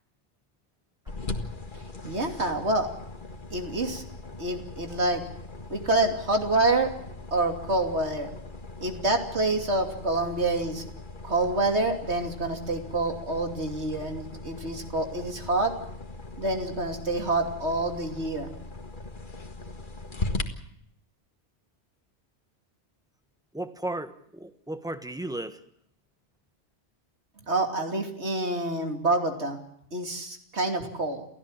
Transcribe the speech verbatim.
Yeah, well, if it's if it like we call it hot water or cold weather. If that place of Colombia is cold weather, then it's gonna stay cold all the year, and if it's cold, it is hot, then it's gonna stay hot all the year. What part? What part do you live? Oh, I live in Bogota. It's kind of cold.